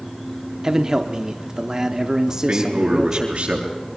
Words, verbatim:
Heaven help me if the lad ever insists on the order was for seven.